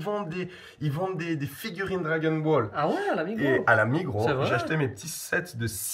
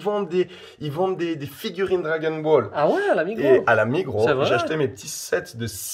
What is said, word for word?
vendent des, ils vendent des, des figurines Dragon Ball. Ah ouais, à la Migros. Et à la Migros, j'ai acheté mes petits sets de